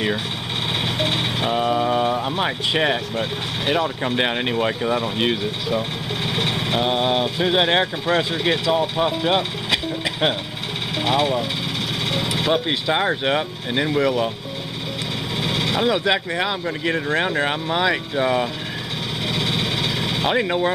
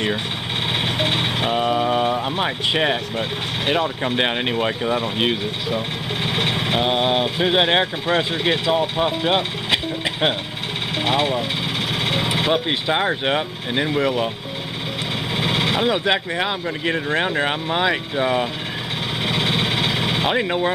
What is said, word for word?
here. Uh, I might check, but it ought to come down anyway because I don't use it. So uh, as soon as that air compressor gets all puffed up, I'll uh, puff these tires up, and then we'll. Uh, I don't know exactly how I'm going to get it around there. I might. Uh, I don't even know where